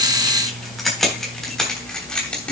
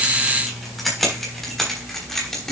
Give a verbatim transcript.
(no speech)